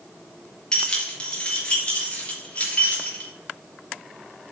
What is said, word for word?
(no speech)